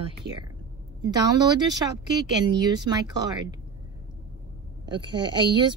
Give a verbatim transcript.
Here, download the Shopkick and use my card. Okay, I use